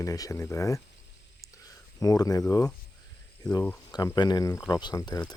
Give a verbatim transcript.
Combination ಇದೆ. ಮೂರನೇದು ಇದು ಕಂಪೆನಿಯನ್ ಕ್ರಾಪ್ಸ್ ಅಂತ ಹೇಳ್ತೀವಿ.